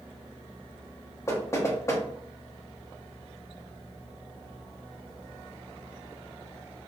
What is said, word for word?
(no speech)